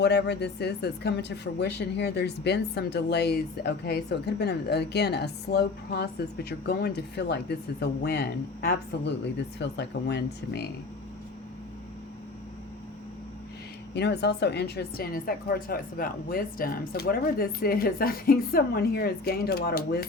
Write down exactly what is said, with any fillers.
whatever this is that's coming to fruition here, there's been some delays, okay? So it could have been, a, again, a slow process, but you're going to feel like this is a win. Absolutely, this feels like a win to me. You know, it's also interesting is that card talks about wisdom. So whatever this is, I think someone here has gained a lot of wisdom